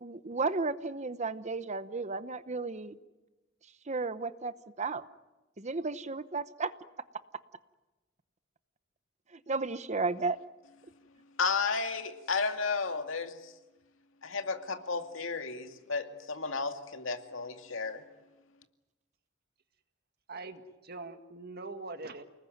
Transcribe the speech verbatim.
what are opinions on deja vu? I'm not really sure what that's about. Is anybody sure what that's about? Nobody's sure, I bet. I I don't know. There's I have a couple theories, but someone else can definitely share. I don't know what it is.